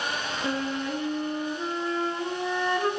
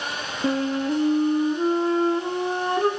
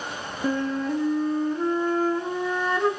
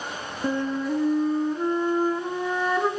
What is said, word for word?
(no speech)